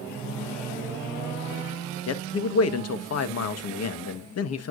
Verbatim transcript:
Yet he would wait until five miles from the end, and then he felt